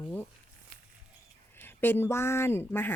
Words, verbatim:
เป็นว่านมหา